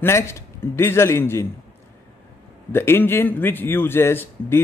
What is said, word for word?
Next, diesel engine. The engine which uses diesel